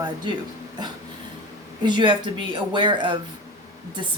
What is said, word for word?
I do. Because you have to be aware of dis